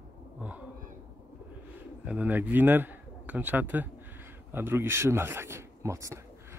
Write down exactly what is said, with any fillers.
O. Jeden jak winer kończaty, a drugi szymal taki mocny.